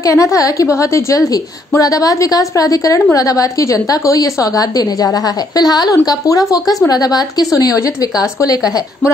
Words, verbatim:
कहना था कि बहुत जल्द ही मुरादाबाद विकास प्राधिकरण मुरादाबाद की जनता को ये सौगात देने जा रहा है। फिलहाल उनका पूरा फोकस मुरादाबाद के सुनियोजित विकास को लेकर है।